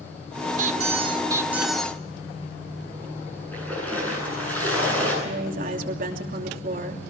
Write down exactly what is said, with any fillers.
Harry's eyes were bent upon the floor.